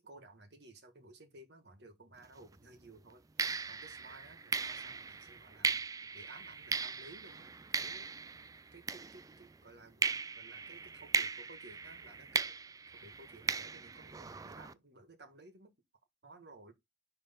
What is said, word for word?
Cô Động là cái gì sau cái buổi xem phim á, ngoại trừ con ma nó hù hơi nhiều thôi. Còn cái Smile á, mình xem gọi là bị ám ảnh về tâm lý luôn á. Cái cái cái cái gọi là gọi là cái cái thông điệp của câu chuyện á là nó kể thông điệp câu chuyện là kể về những con người bởi cái tâm lý nó mất hóa rồi.